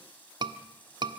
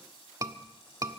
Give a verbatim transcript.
(no speech)